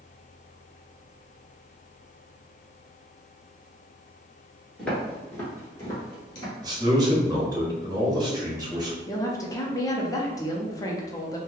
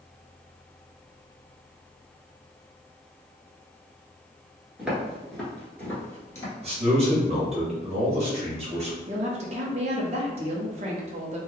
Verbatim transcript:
Snows had melted, and all the streets were... You'll have to count me out of that deal, Frank told them.